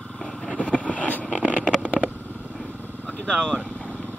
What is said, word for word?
Olha que da hora.